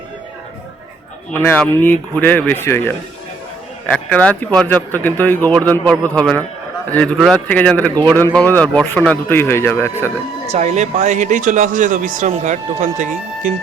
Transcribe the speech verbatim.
মানে আপনি ঘুরে বেশি হয়ে যাবে। একটা রাতই পর্যাপ্ত, কিন্তু ওই গোবর্ধন পর্বত হবে না। যদি দুটো রাত থেকে যান তাহলে গোবর্ধন পর্বত আর বর্ষনা দুটোই হয়ে যাবে একসাথে। চাইলে পায়ে হেঁটেই চলে আসা যেত বিশ্রাম ঘাট ওখান থেকেই, কিন্তু